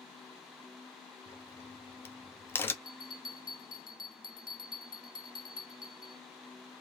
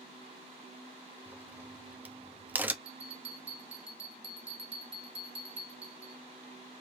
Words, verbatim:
(no speech)